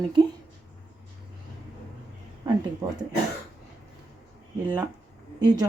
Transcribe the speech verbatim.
దానికి అంటికిపోతాయి. ఇలా ఈ జొన్న